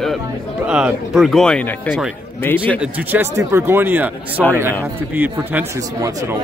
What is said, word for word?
Uh, uh, Bourgogne, I think. Sorry, maybe? Duchesse de Bourgogne. Sorry, I, I have to be pretentious once in a while.